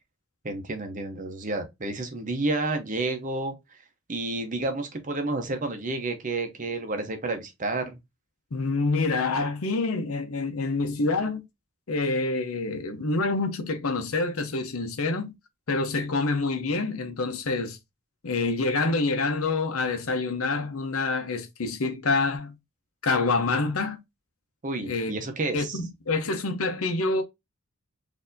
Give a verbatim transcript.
Entiendo, entiendo. Entonces ya me dices un día, llego y digamos, ¿qué podemos hacer cuando llegue? ¿Qué, qué lugares hay para visitar? Mira, aquí en, en- en- en mi ciudad eh, no hay mucho que conocer, te soy sincero, pero se come muy bien. Entonces, eh, llegando, llegando a desayunar una exquisita caguamanta. Uy, ¿y eh, eso qué es, es? un- ese es un platillo